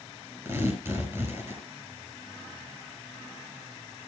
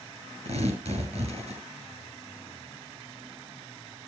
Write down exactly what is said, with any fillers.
(no speech)